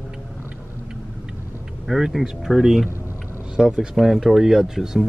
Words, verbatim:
Everything's pretty self-explanatory. You got some